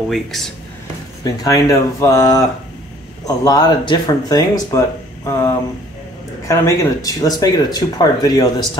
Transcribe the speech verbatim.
weeks. Been kind of uh, a lot of different things, but um, kind of making a two, let's make it a two-part video this time.